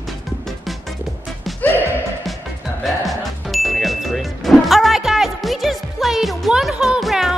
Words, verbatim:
Not bad. I got a three. All right, guys, we just played one whole round.